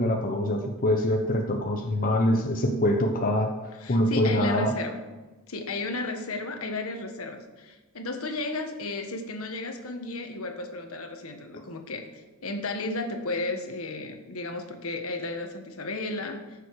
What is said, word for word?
Galápagos, o sea, se puede interactuar con los animales, se puede tocar, uno Sí, puede hay la nadar. reserva. Sí, hay una reserva, hay varias reservas. Entonces tú llegas, eh, si es que no llegas con guía, igual puedes preguntar a los residentes, ¿no? Como que en tal isla te puedes, eh, digamos, porque hay la isla de Santa Isabela,